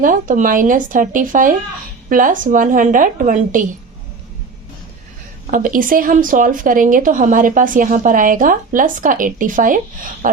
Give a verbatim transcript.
ना तो minus thirty five plus one hundred twenty. अब इसे हम सॉल्व करेंगे तो हमारे पास यहाँ पर आएगा प्लस का एट्टी फाइव और